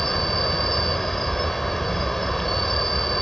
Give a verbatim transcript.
(no speech)